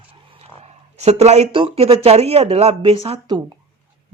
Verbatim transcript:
Setelah itu kita cari adalah B satu.